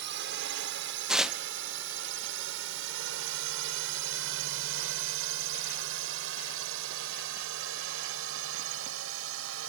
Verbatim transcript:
(no speech)